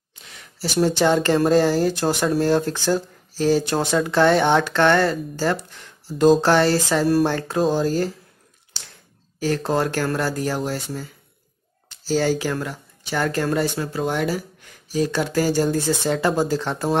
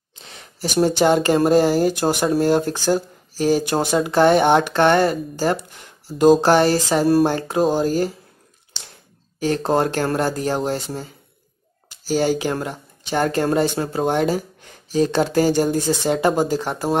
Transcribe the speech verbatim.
इसमें चार कैमरे आएंगे, चौंसठ मेगापिक्सल, ये चौंसठ का है, आठ का है डेप्थ, दो का है ये साइड में माइक्रो, और ये एक और कैमरा दिया हुआ है इसमें एआई कैमरा। चार कैमरा इसमें प्रोवाइड है। ये करते हैं जल्दी से सेटअप और दिखाता हूँ।